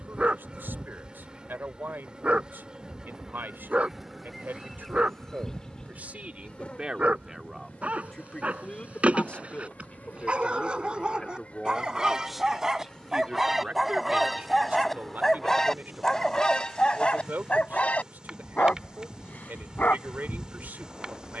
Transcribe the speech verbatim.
purged the spirits at a wine press in High Street and had returned home, preceding the bearer thereof, to preclude the possibility of their delivery at the wrong house, either direct their mailings to the lacking of finished apartments, or devote themselves to the helpful and invigorating pursuit of